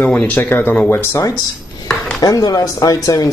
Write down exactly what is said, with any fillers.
when you check out on our website. And the last item